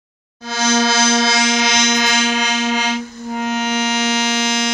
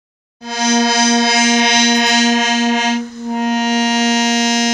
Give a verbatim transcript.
(no speech)